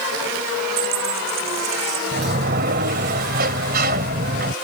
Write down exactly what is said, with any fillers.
(no speech)